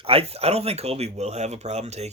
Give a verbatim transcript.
I th I don't think Kobe will have a problem taking